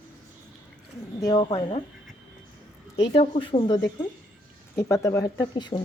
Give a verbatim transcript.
দেওয়া হয় না। এইটাও খুব সুন্দর, দেখুন এই পাতাবাহারটা কি সুন্দর।